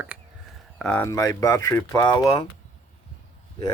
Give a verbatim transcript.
and my battery power.